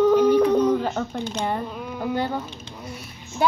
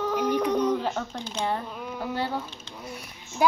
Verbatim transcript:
I need to move it up and down a little.